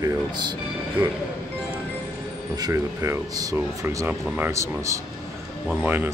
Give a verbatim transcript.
payloads. Good. I'll show you the payloads. So, for example, the Maximus one minus